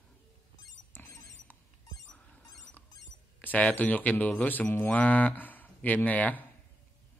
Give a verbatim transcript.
Saya tunjukin dulu semua gamenya ya.